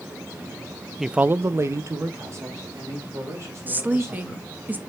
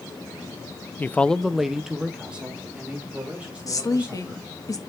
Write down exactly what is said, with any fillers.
He followed the lady to her castle and ate deliciously. Sleeping is